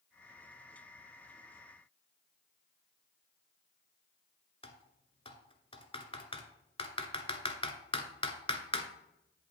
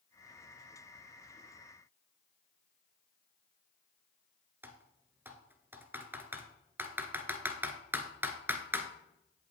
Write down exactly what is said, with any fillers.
(no speech)